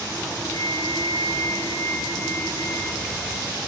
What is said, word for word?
(no speech)